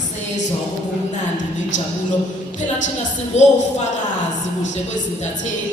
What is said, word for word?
sezwa ubumnandi nenjabulo phela thina singofakazi kuhle kwezintatheli